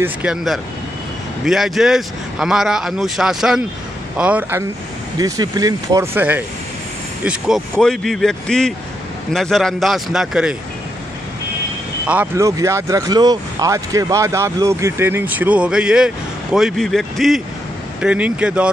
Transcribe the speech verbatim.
इसके अंदर B I J S हमारा अनुशासन और डिसिप्लिन फोर्स है, इसको कोई भी व्यक्ति नज़रअंदाज ना करे। आप लोग याद रख लो, आज के बाद आप लोगों की ट्रेनिंग शुरू हो गई है। कोई भी व्यक्ति ट्रेनिंग के दौरान